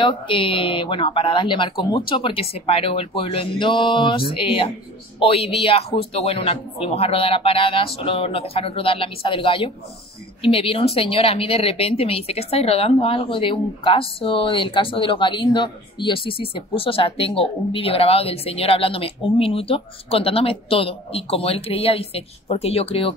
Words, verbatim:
que, bueno, a Paradas le marcó mucho porque separó el pueblo en dos. Uh-huh. eh, hoy día justo, bueno, una, fuimos a rodar a Paradas, solo nos dejaron rodar la Misa del Gallo y me viene un señor a mí de repente y me dice que estáis rodando algo de un caso, del caso de los Galindo, y yo sí, sí, se puso, o sea, tengo un vídeo grabado del señor hablándome un minuto, contándome todo, y como él creía, dice, porque yo creo